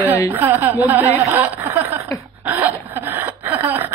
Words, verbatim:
mummy